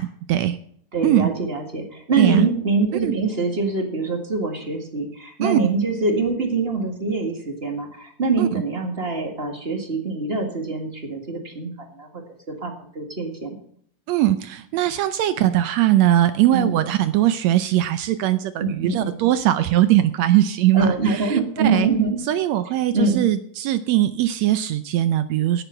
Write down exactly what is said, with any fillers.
对，对，了嗯，解了解。那对呀，您您就是嗯，平时就是比如说自我学习，那嗯，您就是因为毕竟用的是业余时间嘛，那您怎嗯。么样在呃学习跟娱乐之间取得这个平衡呢？或者是划分这个界限呢？嗯，那像这个的话呢，因为我嗯的很多学习还是跟这个娱乐嗯嗯多少有点关系嘛，嗯对，嗯所以我会就嗯是制定一些时间呢，比如